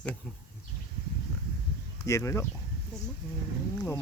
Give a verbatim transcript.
เย็นไหมลูกเย็นไหม